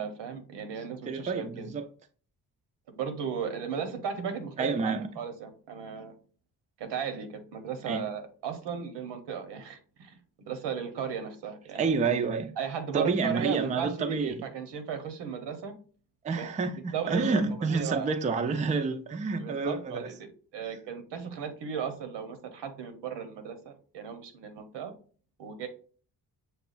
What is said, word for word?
فاهم يعني الناس ما بتشوفش غير تريفاين كده. بالظبط. برضو المدرسه بتاعتي بقى كانت ايوه مختلفه عنك ما خالص يعني. انا كانت عادي، كانت مدرسه ايوه اصلا للمنطقه يعني مدرسه للقريه نفسها ايوه يعني. ايوه ايوه. اي حد بره طبيعي، ما القريه هي ما ما ده ينفعش ينفع الطبيعي. كانش ينفع يخش المدرسه. كانت بتزود الشرطه بس هي بتثبته على ال... بالظبط. المدرسة. بعد- آه، كانت بتحصل خناقات كبيره اصلا لو مثلا حد من بره المدرسه، يعني هو مش من المنطقه وجاي